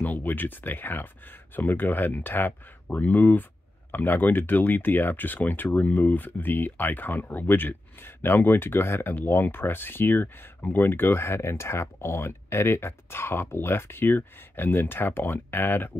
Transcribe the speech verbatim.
widgets they have. So I'm going to go ahead and tap remove. I'm not going to delete the app, just going to remove the icon or widget. Now I'm going to go ahead and long press here. I'm going to go ahead and tap on edit at the top left here, and then tap on add